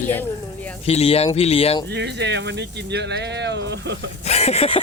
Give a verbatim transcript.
เลี้ยงหนูหนูเลี้ยงพี่เลี้ยงพี่เลี้ยงพี่เจมวันนี้กินเยอะแล้ว